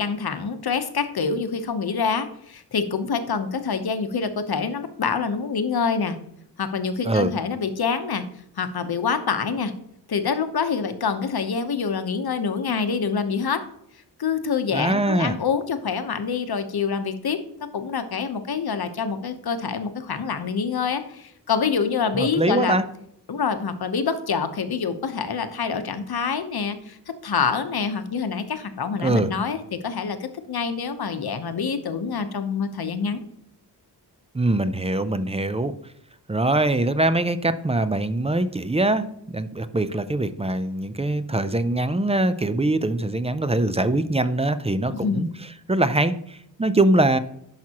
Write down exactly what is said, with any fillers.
căng thẳng, stress các kiểu, nhiều khi không nghĩ ra thì cũng phải cần cái thời gian, nhiều khi là cơ thể nó mách bảo là nó muốn nghỉ ngơi nè, hoặc là nhiều khi cơ Ừ. thể nó bị chán nè, hoặc là bị quá tải nè, thì đến lúc đó thì phải cần cái thời gian, ví dụ là nghỉ ngơi nửa ngày đi, đừng làm gì hết, cứ thư giãn, cứ ăn À! uống cho khỏe mạnh đi, rồi chiều làm việc tiếp, nó cũng là cái một cái, gọi là, cho một cái cơ thể một cái khoảng lặng để nghỉ ngơi á. Còn ví dụ như là Hợp bí, lý gọi quá là ta! đúng rồi, hoặc là bí bất chợt thì ví dụ có thể là thay đổi trạng thái nè, hít thở nè, hoặc như hồi nãy các hoạt động hồi nãy mình Ừ. nói á, thì có thể là kích thích ngay nếu mà dạng là bí ý tưởng, a, trong thời gian ngắn. Ừm, mình hiểu, mình hiểu. Rồi, thật ra mấy cái cách mà bạn mới chỉ á, đặc đặc biệt là cái việc mà những cái thời gian ngắn á, kiểu, bí ý tưởng thời gian ngắn có thể được giải quyết nhanh á, thì nó cũng rất là hay. Nói chung là